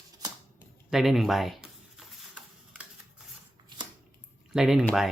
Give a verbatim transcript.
แลกได้หนึ่งใบแลกได้หนึ่งใบ